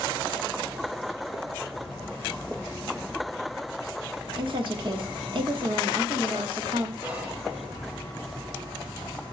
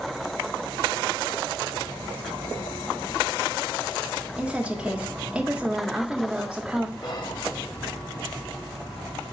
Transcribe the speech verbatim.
In such a case, it is allowed often develops a problem.